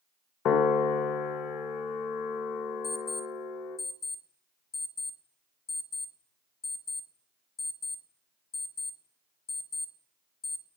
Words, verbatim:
(no speech)